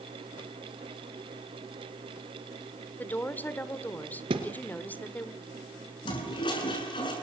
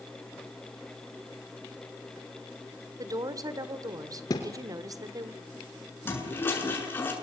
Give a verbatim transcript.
The doors are double doors. Did you notice that they were...